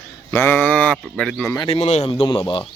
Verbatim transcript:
না না না না ব্যাটি না ব্যাটি মনে হয় আমি দেবো না বা